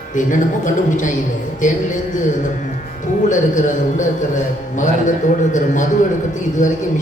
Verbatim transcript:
இது என்னென்னமோ கண்டுபிடிச்சாங்க. தேன்லேருந்து இந்த பூவில் இருக்கிற உள்ளே இருக்கிற மகரந்தத்தோடு இருக்கிற மது எடுக்கிறதுக்கு இது வரைக்கும்